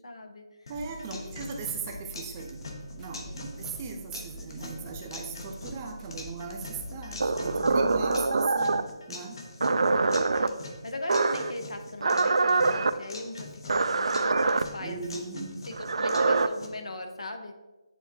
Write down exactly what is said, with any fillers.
sabe? É, não precisa desse sacrifício aí. Não, não precisa, né, exagerar e se torturar, também não há necessidade. Tem que driblar a situação, né? Mas agora você tem que deixar a situação que aí um já fica os pais ficam com uma motivação menor, sabe?